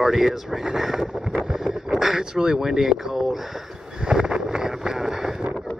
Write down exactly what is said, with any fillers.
already is raining. It's really windy and cold, and I'm kind of